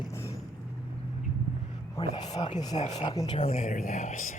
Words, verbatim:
Where the fuck is that fucking Terminator that was?